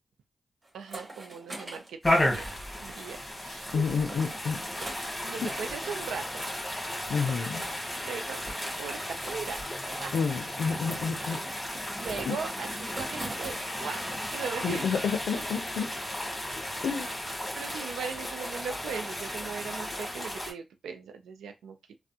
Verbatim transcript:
Ajá, como los marketing. Cutter. Y después de un rato. Luego, así porque pero sí me parece como muy loco eso, que no era más pequeño que te digo que pensas, decía como que